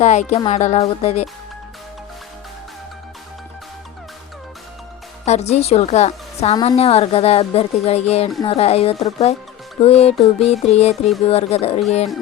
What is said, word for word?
ಆಯ್ಕೆ ಮಾಡಲಾಗುತ್ತದೆ. ಅರ್ಜಿ ಶುಲ್ಕ ಸಾಮಾನ್ಯ ವರ್ಗದ ಅಭ್ಯರ್ಥಿಗಳಿಗೆ ಎಂಟುನೂರ ಐವತ್ತು ರೂಪಾಯಿ, to A to B three A three B ವರ್ಗದವರಿಗೆ